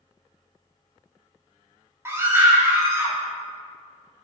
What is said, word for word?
(no speech)